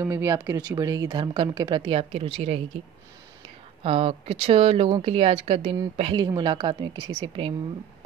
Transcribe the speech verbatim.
में भी आपकी रुचि बढ़ेगी, धर्म कर्म के प्रति आपकी रुचि रहेगी। आ, कुछ लोगों के लिए आज का दिन पहली ही मुलाकात में किसी से प्रेम